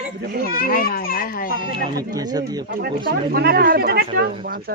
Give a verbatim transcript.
আমি কেসা দিয়ে